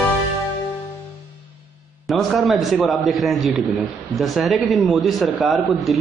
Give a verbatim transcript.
नमस्कार, मैं अभिषेक और आप देख रहे हैं जी टी वी न्यूज़। दशहरे के दिन मोदी सरकार को दिल्ली